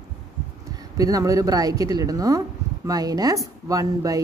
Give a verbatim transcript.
അപ്പോൾ ഇത് നമ്മളൊരു ബ്രാക്കറ്റിലിടുന്നു. Minus one by